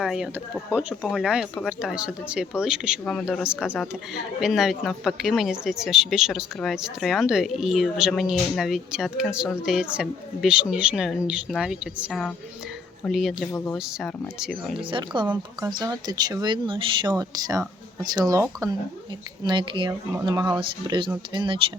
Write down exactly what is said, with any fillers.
Я так походжу, погуляю, повертаюся до цієї полички, щоб вам розказати. Він навіть навпаки, мені здається, ще більше розкривається трояндою. І вже мені навіть Аткінсон здається більш ніжною, ніж навіть оця олія для волосся, ароматів. Зеркало вам показати, чи видно, що ця, оцей локон, на який я намагалася бризнути, він наче